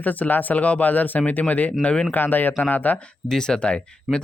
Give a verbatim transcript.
लासलगाव बाजार समितीमध्ये नवीन कांदा येताना आता दिसत आहे।